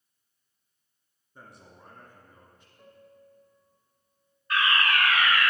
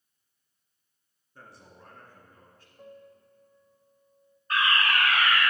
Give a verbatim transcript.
That is all right, I have no objection.